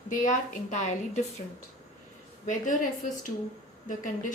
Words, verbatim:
they are entirely different. Whether refers to the condition